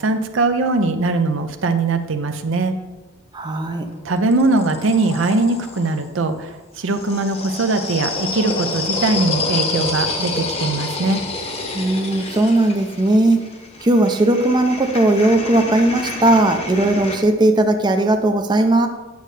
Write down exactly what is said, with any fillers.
さん使うようになるのも負担になっていますね。はい。食べ物が手に入りにくくなると、白クマの子育てや生きること自体にも影響が出てきていますね。うーん、そうなんですね。今日は白クマのことをよくわかりました。いろいろ教えていただきありがとうございます。